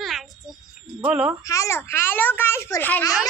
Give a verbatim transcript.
बोलो hello hello guys बोलो hello